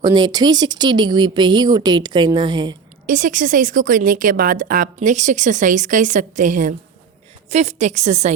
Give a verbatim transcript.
उन्हें three sixty degree पे ही rotate करना है। इस एक्सरसाइज को करने के बाद आप नेक्स्ट एक्सरसाइज कर सकते हैं। Fifth exercise,